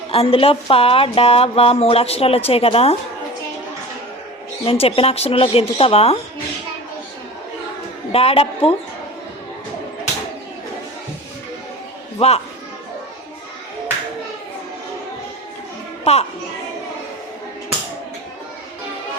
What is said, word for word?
అందులో పా డా వా మూడు అక్షరాలు వచ్చాయి కదా, నేను చెప్పిన అక్షరంలో గెంతుతావా? డాడప్పు వా పా